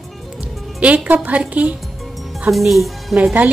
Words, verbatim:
एक कप भर के हमने मैदा